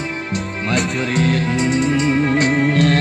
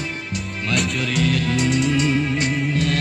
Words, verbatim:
majurin